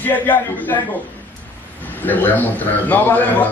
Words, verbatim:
siete años que tengo. Le voy a mostrar. No vale.